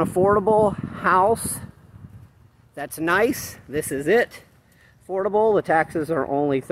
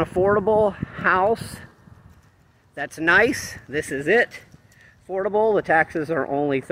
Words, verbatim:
Affordable house. That's nice. This is it. Affordable. The taxes are only